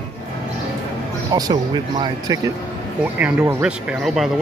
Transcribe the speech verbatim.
Also with my ticket or and or wristband. Oh, by the way,